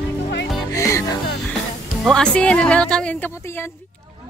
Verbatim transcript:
Oh, asin, welcome in Kaputian.